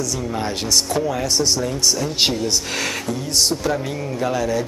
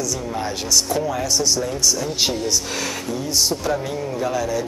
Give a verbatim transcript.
as imagens com essas lentes antigas. E isso para mim, galera, é